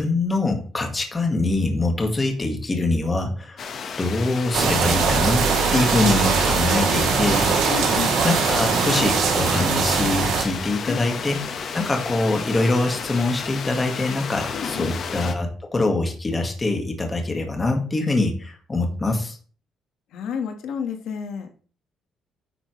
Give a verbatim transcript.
自分の価値観に基づいて生きるには、どうすればいいかなっていうふうに今考えていて、なんか少しお話聞いていただいて、なんかこういろいろ質問していただいて、なんかそういったところを引き出していただければなっていうふうに思ってます。はい、もちろんです。